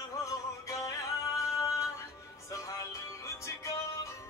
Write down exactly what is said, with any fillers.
हो गया संभाल मुझको